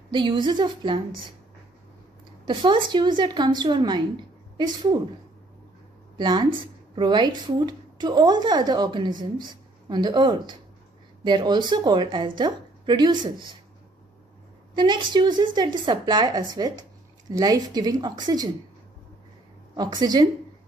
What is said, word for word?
The uses of plants. The first use that comes to our mind is food. Plants provide food to all the other organisms on the earth. They are also called as the producers. The next use is that they supply us with life-giving oxygen. Oxygen